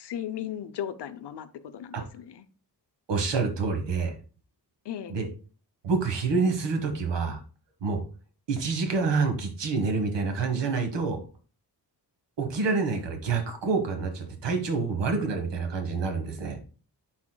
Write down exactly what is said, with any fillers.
睡眠状態のままってことなんであ、すね。おっしゃる通りで、ええ。で、僕昼寝するときは、もういちじかんはんきっちり寝るみたいな感じじゃないと、起きられないから逆効果になっちゃって体調悪くなるみたいな感じになるんですね。